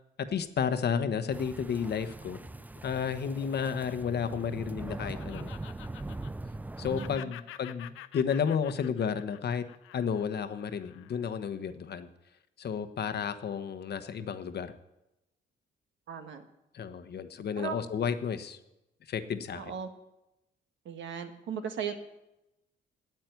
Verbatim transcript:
At least para sa'kin, ah, sa day to day life ko, ah, hindi maaaring wala akong maririnig na kahit ano. So 'pag 'pag dinala mo ako sa lugar na kahit ano wala akong marinig, dun ako nawi-weirduhan. So para akong nasa ibang lugar. Tama. Oo, yun. So ganun ako. So Pero white noise, effective sa'kin. Oo, ayan. Kumbaga sa'yo